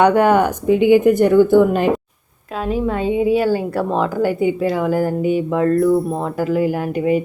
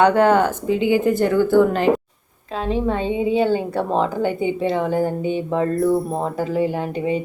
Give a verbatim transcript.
బాగా స్పీడ్గా అయితే జరుగుతూ ఉన్నాయి. కానీ మా ఏరియాలో ఇంకా మోటార్లు అయితే రిపేర్ అవ్వలేదండి. బళ్ళు, మోటార్లు ఇలాంటివి